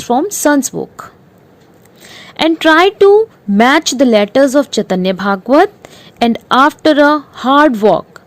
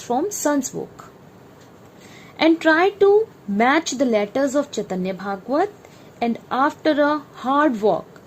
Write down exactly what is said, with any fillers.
from son's book and try to match the letters of Chaitanya Bhagavat, and after a hard walk